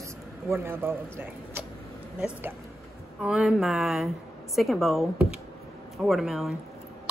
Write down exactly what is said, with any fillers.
watermelon bowl of the day. Let's go. On my second bowl of watermelon,